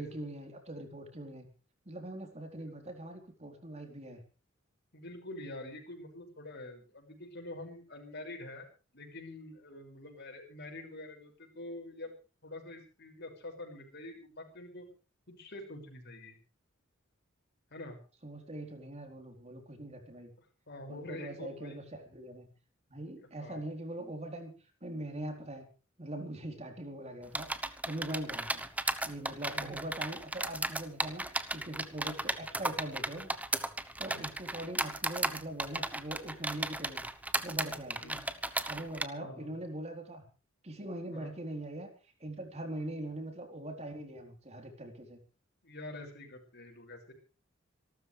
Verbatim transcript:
क्यों नहीं आई, अब तक रिपोर्ट क्यों नहीं आई। मतलब हमें उन्हें फर्क नहीं पड़ता कि हमारी कोई पर्सनल लाइफ भी है। बिल्कुल यार, ये कोई मतलब थोड़ा है। अभी तो चलो हम अनमैरिड है, लेकिन अ, मतलब मैरिड वगैरह जो होते तो यार थोड़ा सा इस चीज में अच्छा सा मिलना चाहिए, बात उनको खुद से सोचनी चाहिए, है ना। सोचते ही तो नहीं यार, वो लोग वो लोग कुछ नहीं करते भाई। हाँ वो उनको तो रही ऐसा है वो कि भाई। मतलब सैलरी दे रहे हैं भाई, ऐसा नहीं हाँ है कि वो लोग ओवर टाइम। भाई मेरे यहाँ पता है, मतलब मुझे स्टार्टिंग में बोला गया था तो मैं ज्वाइन करा कि मतलब ओवर टाइम अगर आप मतलब जैसा ना कि किसी प्रोजेक्ट को एक्स्ट्रा एफर्ट देते हो तो उसके अकॉर्डिंग आपको मतलब वही वो एक महीने की पेमेंट वो बढ़ के आएगी। अब मैं बता रहा हूँ, हाँ इन्होंने बोला तो था किसी महीने बढ़ के हाँ नहीं आई है। इनफैक्ट हर महीने इन्होंने मतलब ओवर टाइम ही लिया मुझसे हर एक तरीके से। यार ऐसे ही करते हैं ये लोग ऐसे।